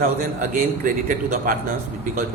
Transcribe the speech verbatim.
thousand again credited to the partners because